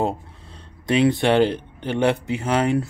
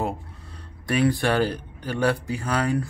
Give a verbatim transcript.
things that it, it left behind